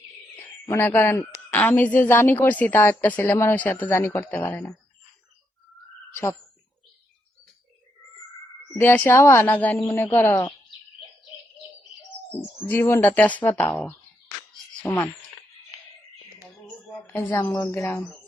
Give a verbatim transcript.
মনে করেন আমি যে জানি করছি তা একটা ছেলে মানুষ এত জানি করতে পারে না। সব দেশে আওয়া না জানি মনে করো জীবনটা তেজপাতা সমান। এই যে আমগো গ্রাম।